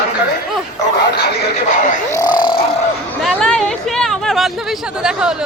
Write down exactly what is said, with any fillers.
মেলায় এসে আমার বান্ধবীর সাথে দেখা হলো।